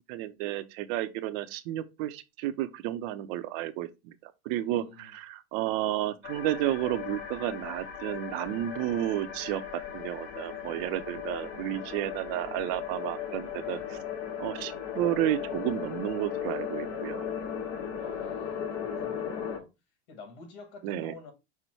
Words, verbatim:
편인데 제가 알기로는 십육 불, 십칠 불 그 정도 하는 걸로 알고 있습니다. 그리고 음. 어 상대적으로 물가가 낮은 남부 지역 같은 경우는 뭐 예를 들면 루이지애나나 알라바마 그런 데는 어 십 불을 조금 넘는 것으로 알고 있고요. 아 그렇군요. 이 남부 지역 같은 네. 경우는